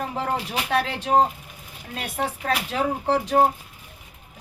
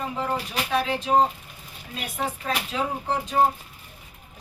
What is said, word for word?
નંબરો જોતા રહેજો અને સબસ્ક્રાઇબ જરૂર કરજો।